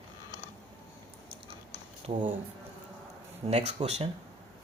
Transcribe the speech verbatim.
तो next question,